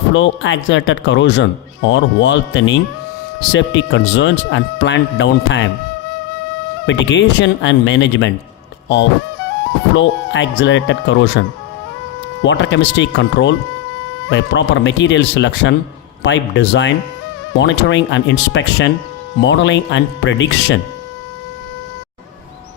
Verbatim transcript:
flow-accelerated corrosion or wall thinning, safety concerns and plant downtime. Mitigation and management of flow-accelerated corrosion. Water chemistry control by proper material selection, pipe design, monitoring and inspection, modeling and prediction.